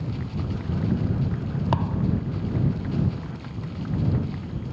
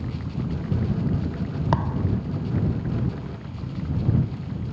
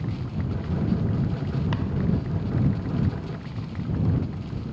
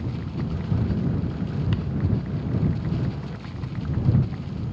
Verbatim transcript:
(no speech)